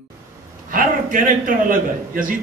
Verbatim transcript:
हर character अलग है। Yazid